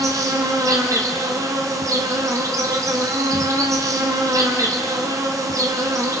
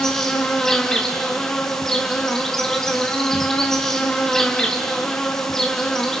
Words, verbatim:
(no speech)